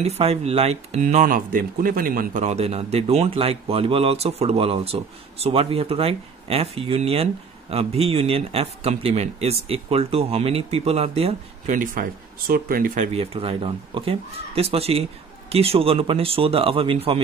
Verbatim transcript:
twenty-five like none of them. कुनै पनि मन पराउँदैन. They don't like volleyball also, football also. So what we have to write? F union uh, B union F complement is equal to how many people are there? twenty-five. So twenty-five we have to write on. Okay. त्यसपछि के show गर्नुपर्ने? Show the above information